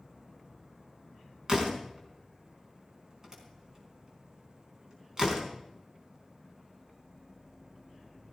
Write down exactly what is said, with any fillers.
(no speech)